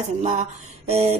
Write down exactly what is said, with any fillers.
什么呃